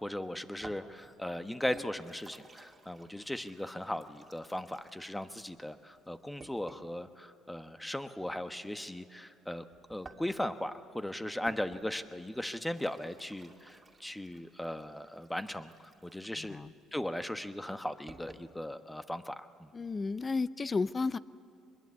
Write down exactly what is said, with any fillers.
或者我是不是呃应该做什么事情啊？我觉得这是一个很好的一个方法，就是让自己的呃工作和呃生活还有学习呃呃规范化，或者说是按照一个时一个时间表来去去呃完成。我觉得这是对我来说是一个很好的一个一个呃方法。嗯，那这种方法